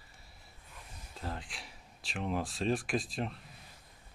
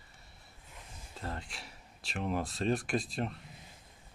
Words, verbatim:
Так, что у нас с резкостью?